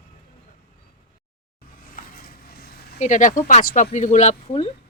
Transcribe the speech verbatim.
এটা দেখো পাঁচ পাপড়ির গোলাপ ফুল।